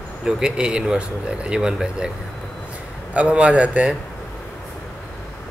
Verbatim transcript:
जो कि A inverse हो जाएगा, ये वन रह जाएगा यहाँ पर। अब हम आ जाते हैं